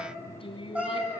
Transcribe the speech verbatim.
Do you like